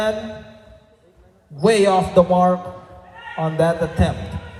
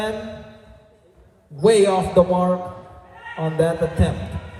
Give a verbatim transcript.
And way off the mark on that attempt.